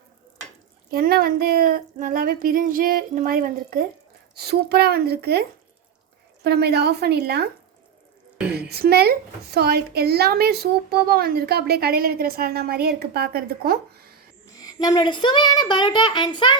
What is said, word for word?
எண்ணெய் வந்து நல்லாவே பிரிஞ்சு இந்த மாதிரி வந்திருக்கு, சூப்பராக வந்திருக்கு. இப்போ நம்ம இதை ஆஃப் பண்ணிடலாம். ஸ்மெல், சால்ட் எல்லாமே சூப்பராக வந்திருக்கு. அப்படியே கடையில் விற்கிற சால்னா மாதிரியே இருக்குது பார்க்குறதுக்கும். நம்மளோட சுவையான பரோட்டா அண்ட் சால்னா